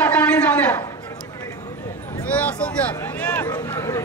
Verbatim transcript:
जाऊ द्या.